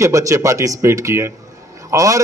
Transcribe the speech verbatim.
के बच्चे पार्टिसिपेट किए और